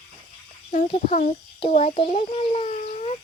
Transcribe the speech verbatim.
น้องที่พองตัวตัวเล็กน่ารัก